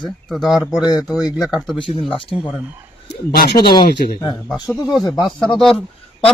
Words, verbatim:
তো দেওয়ার পরে তো এগুলা কাঠ তো বেশি দিন লাস্টিং করে না। বাঁশও দেওয়া হয়েছে? হ্যাঁ, বাঁশও তো দেওয়া আছে। বাঁশ ছাড়া তো আর